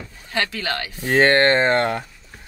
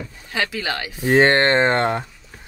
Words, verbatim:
Happy life. Yeah.